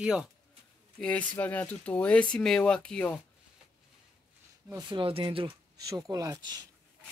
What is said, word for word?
Aqui, ó. Esse vai ganhar tutor. Esse meu aqui, ó. No filodendro chocolate.